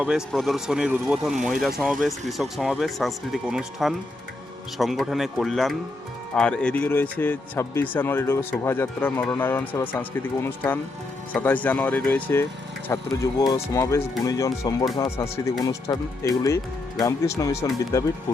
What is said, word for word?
সমাবেশ, প্রদর্শনীর উদ্বোধন, মহিলা সমাবেশ, কৃষক সমাবেশ, সাংস্কৃতিক অনুষ্ঠান, সংগঠনের কল্যাণ। আর এদিকে রয়েছে ছাব্বিশ জানুয়ারি রয়েছে শোভাযাত্রা, নরনারায়ণ সেবা, সাংস্কৃতিক অনুষ্ঠান। সাতাশ জানুয়ারি রয়েছে ছাত্র যুব সমাবেশ, গুণীজন সম্বর্ধনা, সাংস্কৃতিক অনুষ্ঠান। এগুলি রামকৃষ্ণ মিশন বিদ্যাপীঠ